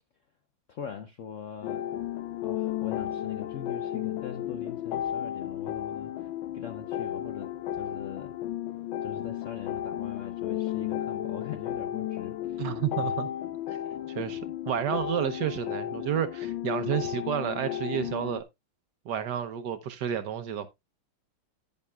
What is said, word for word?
突然说，哦，我想吃那个 Junior Chicken，但是都凌晨十二点了，我能不能让他去吧？或者就是就是在十二点钟打外卖只会吃一个汉堡，我感觉有点不值。确实，晚上饿了确实难受，就是养成习惯了爱吃夜宵的，晚上如果不吃点东西的